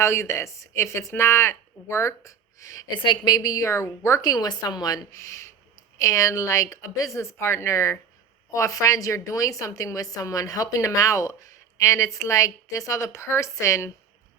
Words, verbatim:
tell you this. If it's not work, it's like maybe you're working with someone and like a business partner or friends, you're doing something with someone, helping them out. And it's like this other person